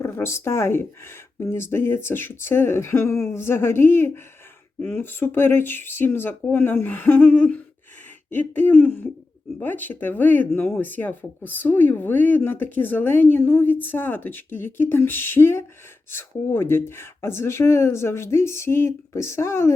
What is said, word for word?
проростає. Мені здається, що це взагалі всупереч всім законам. І тим, бачите, видно, ось я фокусую, видно такі зелені нові цяточки, які там ще сходять. А вже завжди всі писали,